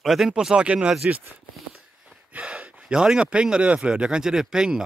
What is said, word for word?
Och jag tänkte på en sak ännu här sist. Jag har inga pengar i överflöd, jag kan inte ge dig pengar.